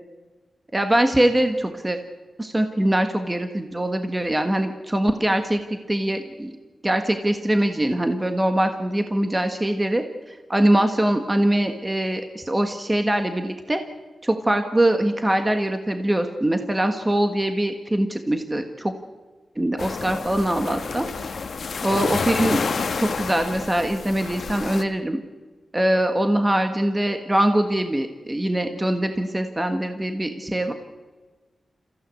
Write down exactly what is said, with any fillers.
Ya ben şeyleri çok seviyorum. Animasyon filmler çok yaratıcı olabiliyor yani. Hani somut gerçeklikte ye- gerçekleştiremeyeceğin, hani böyle normal filmde yapamayacağın şeyleri animasyon, anime, e, işte o şeylerle birlikte çok farklı hikayeler yaratabiliyorsun. Mesela Soul diye bir film çıkmıştı. Çok şimdi Oscar falan aldı hatta. O, o film çok güzel. Mesela izlemediysen öneririm. Ee, onun haricinde Rango diye bir, yine Johnny Depp'in seslendirdiği bir şey var.